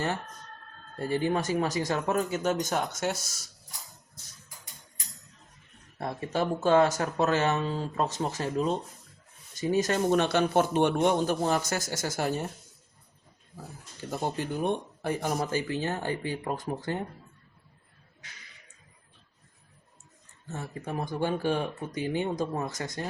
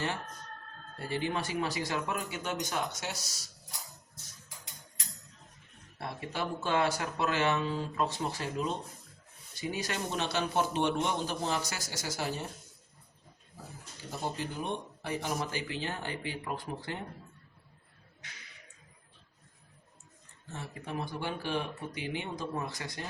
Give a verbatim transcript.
ya. Ya, jadi masing-masing server kita bisa akses. Nah, kita buka server yang Proxmox-nya dulu. Sini saya menggunakan port dua puluh dua untuk mengakses S S H-nya. Nah, kita copy dulu alamat I P-nya, I P Proxmox-nya. Nah, kita masukkan ke putih ini untuk mengaksesnya.